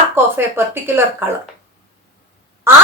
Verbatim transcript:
of a particular color.